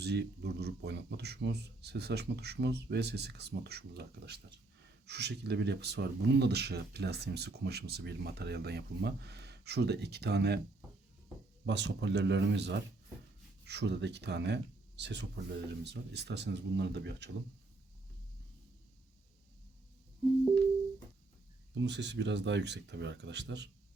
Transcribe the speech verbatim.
Müziği durdurup oynatma tuşumuz, ses açma tuşumuz ve sesi kısma tuşumuz arkadaşlar. Şu şekilde bir yapısı var. Bunun da dışı plastiğimsi, kumaşımsı bir materyalden yapılma. Şurada iki tane bas hoparlörlerimiz var. Şurada da iki tane ses hoparlörlerimiz var. İsterseniz bunları da bir açalım. Bunun sesi biraz daha yüksek tabii arkadaşlar.